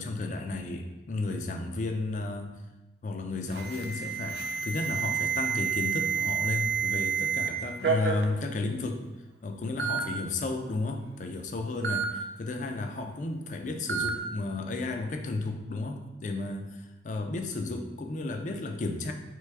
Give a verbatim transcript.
trong thời đại này người giảng viên uh, hoặc là người giáo viên sẽ phải, thứ nhất là họ phải tăng cái kiến thức của họ lên về tất cả các uh, các cái lĩnh vực, uh, có nghĩa là họ phải hiểu sâu, đúng không? Phải hiểu sâu hơn này. Cái thứ hai là họ cũng phải biết sử dụng uh, a i một cách thuần thục, đúng không? Để mà uh, biết sử dụng cũng như là biết là kiểm tra